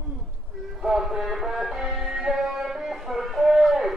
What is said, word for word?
(no speech)